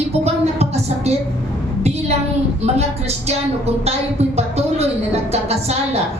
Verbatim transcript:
Hindi po ba napakasakit bilang mga Kristiyano kung tayo po'y patuloy na nagkakasala